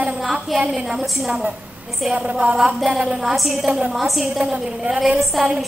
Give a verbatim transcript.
వాక్యాన్ని మేము నమ్ముచున్నాము. యేసయ్య ప్రభువా, వాగ్దానాలు నా జీవితంలో మా జీవితంలో మీరు నెరవేరుస్తారని